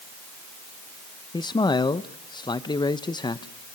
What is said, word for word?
He smiled, slightly raised his hat,